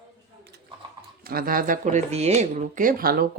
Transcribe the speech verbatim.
আধা আধা করে দিয়ে এগুলোকে ভালো